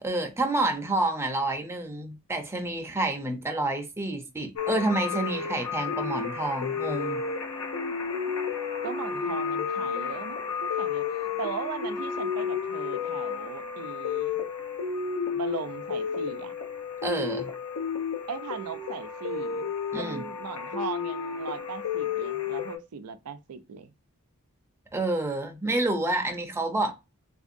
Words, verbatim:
เออถ้าหมอนทองอ่ะร้อยหนึ่งแต่ชะนีไข่เหมือนจะร้อยสี่สิบเออทำไมชะนีไข่แพงกว่าหมอนทองงงก็หมอนทองมันขายเยอะมั้งขายเยอะแต่ว่าวันนั้นที่ฉันไปกับเธอแถวอีบรมสายสี่อ่ะเออไอ้พานกสายสี่อืมหมอนทองยังร้อยแปดสิบเลยร้อยหกสิบร้อยแปดสิบเลยเออไม่รู้อ่ะอันนี้เขาบอก